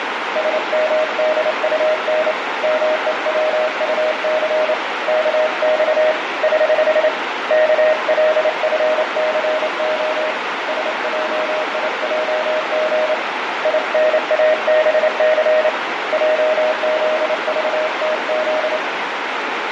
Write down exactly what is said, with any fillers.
(no speech)